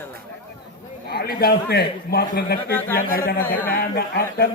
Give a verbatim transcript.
कालिदासने मात्र नक्कीच या मैदानादरम्यान